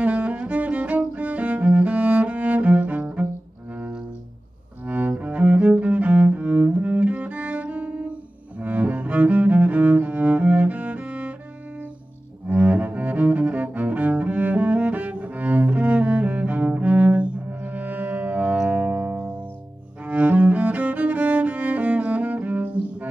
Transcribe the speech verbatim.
(no speech)